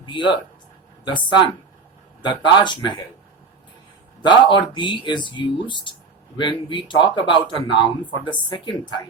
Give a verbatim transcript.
the earth, the sun, the Taj Mahal. The or the is used when we talk about a noun for the second time.